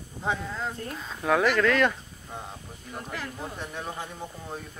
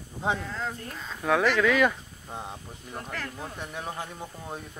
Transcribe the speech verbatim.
Los ánimos. ¿Sí? La alegría. Ah, pues si los ánimos, tener los ánimos como dice